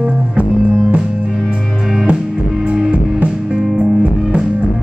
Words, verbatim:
(no speech)